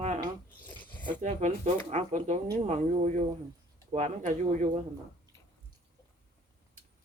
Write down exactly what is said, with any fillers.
เอาเอาเสื้อฝนตกเอาฝนตกนี่หมองอยู่อยู่กว่ามันจะอยู่อยู่ว่าทำไม